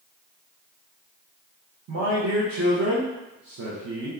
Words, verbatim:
"My dear children," said he,